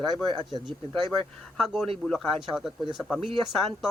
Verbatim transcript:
driver at yung jeepney driver. Hagonoy, Bulacan. Shoutout po dyan sa Pamilya Santos.